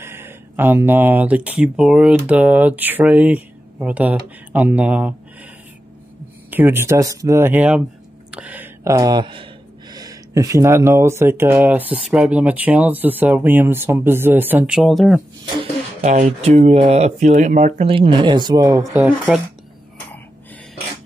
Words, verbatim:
on uh, the keyboard uh, tray, or the on the huge desk that I have. Uh, if you're not know, like uh, subscribe to my channel. This is uh, Williams Home Business Essential. There, I do uh, affiliate marketing as well as uh, credit.